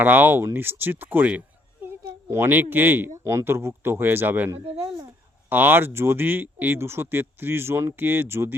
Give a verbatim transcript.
ছাড়াও নিশ্চিত করে অনেকেই অন্তর্ভুক্ত হয়ে যাবেন। আর যদি এই দুশো তেত্রিশ জনকে যদি